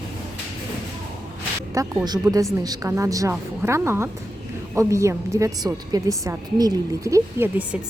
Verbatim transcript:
Також буде знижка на джафу Гранат. Об'єм дев'ятсот п'ятдесят мілілітрів, п'ятдесят